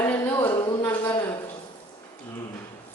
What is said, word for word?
ஒரு மூணு நாள் தான் இருக்கும்.